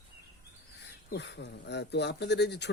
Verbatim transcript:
তো আপনাদের এই যে